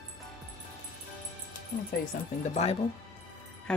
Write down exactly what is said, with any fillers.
Let me tell you something. The Bible has